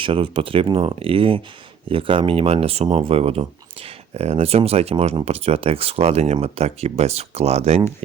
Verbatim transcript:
що тут потрібно і яка мінімальна сума виводу. На цьому сайті можна працювати як з вкладеннями, так і без вкладень.